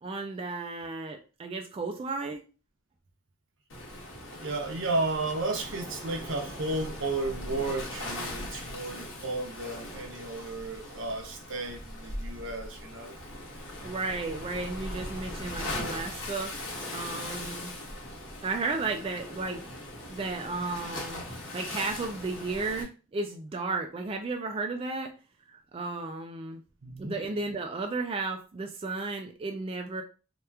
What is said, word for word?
on that, I guess, coastline. Yeah, yeah. Alaska it's like a whole other world. Really. It's more fun than any other uh, state in the U S. You know. Right, right. And you just mentioned like, Alaska. Um, I heard like that, like that, um, like half of the year it's dark. Like, have you ever heard of that? Um, the and then the other half, the sun, it never